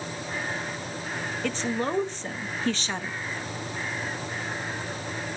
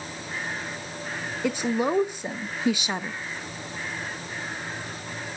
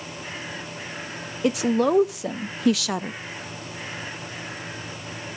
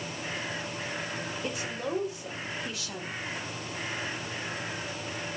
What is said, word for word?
It's loathsome, he shuddered.